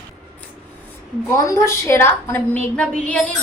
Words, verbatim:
গন্ধ সেরা, মানে মেঘনা বিরিয়ানির